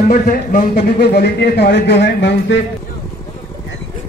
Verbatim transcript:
number है, मैं उन सभी को वॉलंटियर्स हमारे जो है मैं उनसे